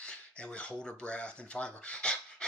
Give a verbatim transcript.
and we hold our breath, and finally,